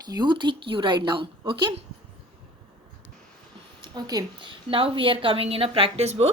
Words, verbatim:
you think you write down. Okay. Okay, now we are coming in a practice book.